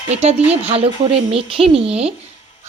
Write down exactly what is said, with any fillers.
এটা দিয়ে ভালো করে মেখে নিয়ে